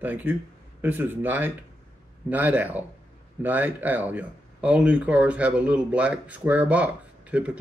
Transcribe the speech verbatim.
Thank you. This is Night, Night Owl. Night Owl, yeah. All new cars have a little black square box, typically